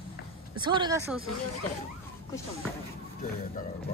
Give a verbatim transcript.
それがそうそうそうクッションみたいな。